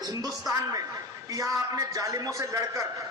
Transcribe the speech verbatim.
हिंदुस्तान में कि यहाँ आपने जालिमों से लड़कर